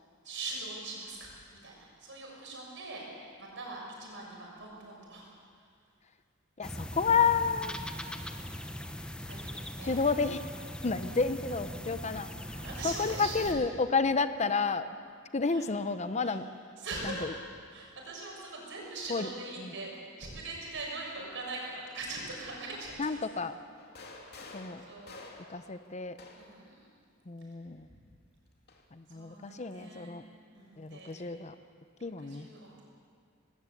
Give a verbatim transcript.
収容にしますかみたいな、そういうオプションでまたいちまんにまんポンポンと。いや、そこは手動でいい。まあ全自動必要かな。そこにかけるお金だったら蓄電池の方がまだなんか私もその全部手動でいいんで、蓄電池代どうにか浮かないかなとかちょっと考えちゃう。なんとかそう浮かせて、うん、あれ難しいね、そのろくじゅうが大きいもんね。